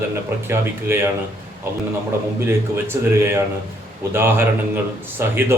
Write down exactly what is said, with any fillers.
തന്നെ പ്രഖ്യാപിക്കുകയാണ്. അള്ളാഹു നമ്മുടെ മുമ്പിലേക്ക് വെച്ചു തരികയാണ് ഉദാഹരണങ്ങൾ സഹിതം.